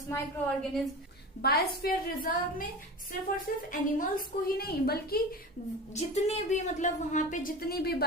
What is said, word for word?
Micro organism. Biosphere reserve में सिर्फ और सिर्फ एनिमल्स को ही नहीं बल्कि जितने भी मतलब वहां पे जितनी भी